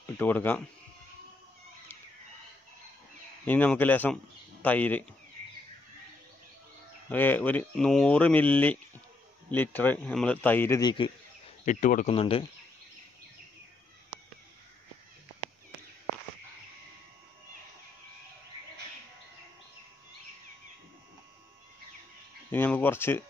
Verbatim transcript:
ഇട്ട് കൊടുക്കാം. ഇനി നമുക്ക് ലേശം തൈര്, ഒരു നൂറ് മില്ലി ലിറ്റർ നമ്മൾ തൈര് ഇതിലേക്ക് ഇട്ട് കൊടുക്കുന്നുണ്ട്. ഇനി നമുക്ക് കുറച്ച്